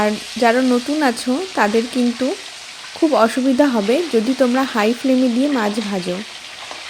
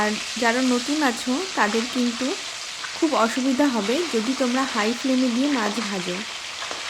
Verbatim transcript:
আর যারা নতুন আছো তাদের কিন্তু খুব অসুবিধা হবে যদি তোমরা হাই ফ্লেমে দিয়ে মাছ ভাজো।